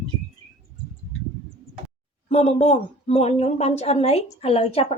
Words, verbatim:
មកបងបងមកខ្ញុំបានឆ្អិនអីឥឡូវចាប់